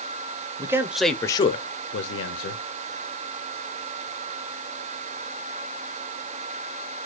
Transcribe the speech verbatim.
"We can't say for sure," was the answer.